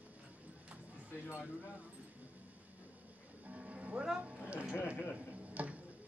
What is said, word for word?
Sello à Lula. Voilà.